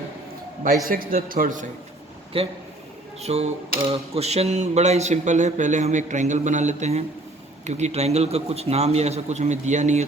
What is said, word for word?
bisects the third side. Okay, so question बड़ा ही simple है. पहले हम एक ट्रायंगल बना लेते हैं, क्योंकि ट्रायंगल का कुछ नाम या ऐसा कुछ हमें दिया नहीं है